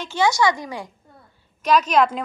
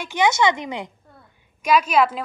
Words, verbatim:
किया शादी में? क्या किया आपने?